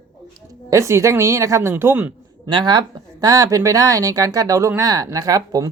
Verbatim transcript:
เอส สี่ แท่งนี้นะครับหนึ่งทุ่มนะครับถ้าเป็นไปได้ในการคาดเดาล่วงหน้านะครับผม